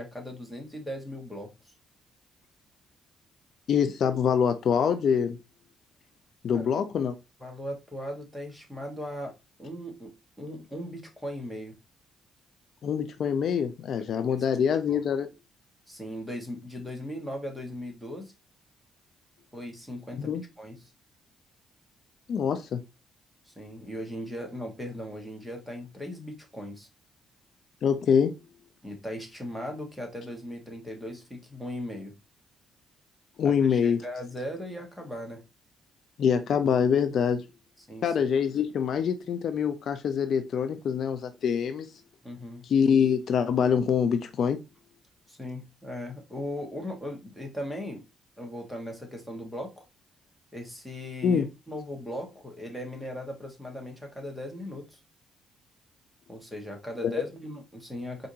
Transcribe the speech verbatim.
a cada duzentos e dez mil blocos. E sabe o valor atual de, do Cara, bloco, não? O valor atuado está estimado a um, um, um Bitcoin e meio. Um Bitcoin e meio? É, já mudaria a vida, né? Sim, dois, de dois mil e nove a dois mil e doze foi cinquenta Uhum. Bitcoins. Nossa, Sim, e hoje em dia, não, perdão, hoje em dia está em três Bitcoins. ok. E está estimado que até dois mil e trinta e dois fique um e meio. Um e Até meio. chegar a zero e acabar, né? E acabar, é verdade. Sim, Cara, sim. já existe mais de trinta mil caixas eletrônicos, né? Os A T Ms, Uhum. que trabalham com o Bitcoin. Sim, é. O, o- o- e também, voltando nessa questão do bloco, esse Hum, novo bloco, ele é minerado aproximadamente a cada dez minutos. Ou seja, a cada dez minutos, sim, a, ca-